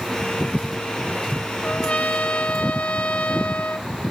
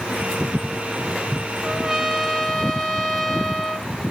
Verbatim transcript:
(no speech)